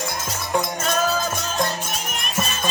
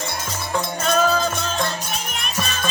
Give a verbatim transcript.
(no speech)